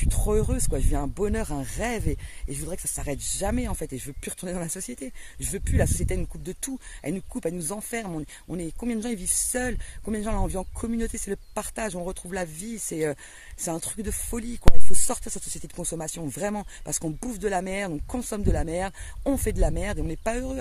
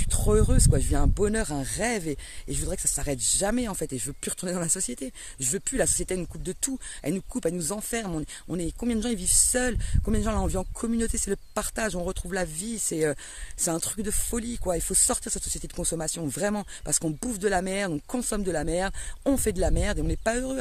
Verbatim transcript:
plus trop heureuse, quoi. Je vis un bonheur, un rêve, et, et je voudrais que ça s'arrête jamais, en fait. Et je veux plus retourner dans la société. Je veux plus. La société, elle nous coupe de tout. Elle nous coupe, elle nous enferme. On, on est, combien de gens ils vivent seuls? Combien de gens là on vit en communauté? C'est le partage. On retrouve la vie. C'est, euh, c'est un truc de folie, quoi. Il faut sortir de cette société de consommation, vraiment, parce qu'on bouffe de la merde, on consomme de la merde, on fait de la merde et on n'est pas heureux.